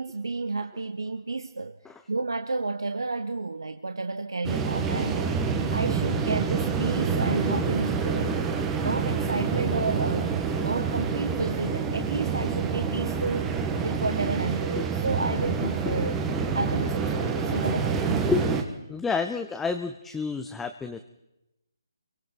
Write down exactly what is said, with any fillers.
It's being happy, being peaceful. No matter whatever I do, like whatever the career I do, I should get this peace and not not excitement or not motivated. At least I should be peaceful with whatever I do. So I will prefer happiness over peace. What about you? Yeah, I think I would choose happiness